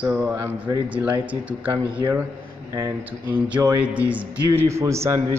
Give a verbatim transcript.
So I'm very delighted to come here and to enjoy this beautiful sandwich.